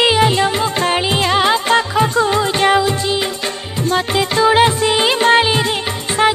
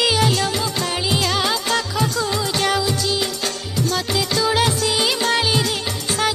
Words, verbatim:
मु कालिया पाखकु जाउची मते तुलसी